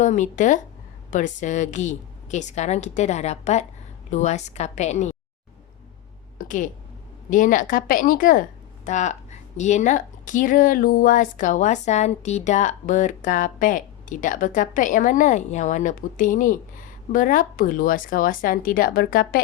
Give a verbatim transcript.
meter persegi. Okey, sekarang kita dah dapat luas kapet ni. Okey, dia nak kapet ni ke? Tak. Dia nak kira luas kawasan tidak berkapet. Tidak berkapet yang mana? Yang warna putih ni. Berapa luas kawasan tidak berkapet?